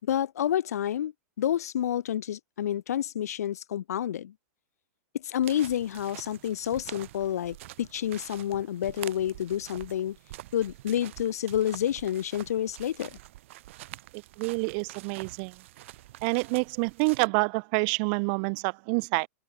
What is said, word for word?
But over time, those small trans- I mean transmissions compounded. It's amazing how something so simple like teaching someone a better way to do something could lead to civilization centuries later. It really is amazing. And it makes me think about the first human moments of insight.